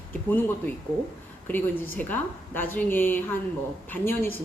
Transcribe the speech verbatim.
이렇게 보는 것도 있고, 그리고 이제 제가 나중에 한 뭐 반년이 지나